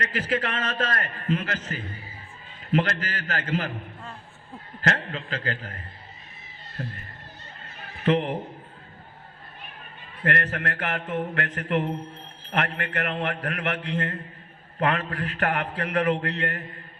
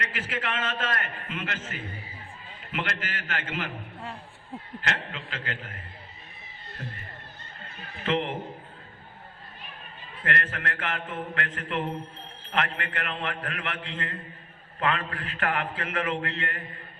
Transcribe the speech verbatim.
किसके कारण आता है? मगज से। मगज दे देता है कि मर है, डॉक्टर कहता है। तो पहले समय का तो वैसे तो आज मैं कह रहा हूँ, आज धनभागी हैं, प्राण प्रतिष्ठा आपके अंदर हो गई है।